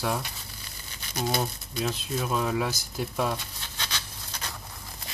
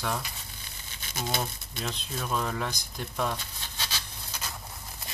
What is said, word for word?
ça. Bon, bien sûr, euh, là c'était pas